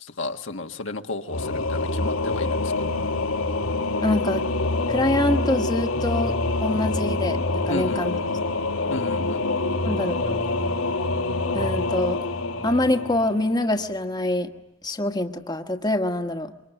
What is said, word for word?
とか、その、それの広報するみたいなの決まってはいるんですか？なんか、クライアントずっと同じで、なんか年間、うんうんなんだろう。うんと、あんまりこう、みんなが知らない商品とか、例えばなんだろう。